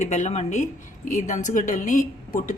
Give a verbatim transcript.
బెల్లం అండి. ఈ దంచుగడ్డల్ని పొట్టు